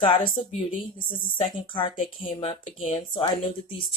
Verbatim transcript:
Goddess of Beauty. This is the second card that came up again. So I knew that these